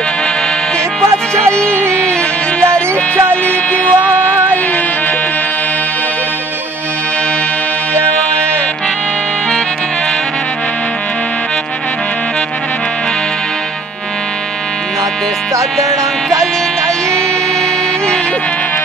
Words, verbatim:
Sadarang kali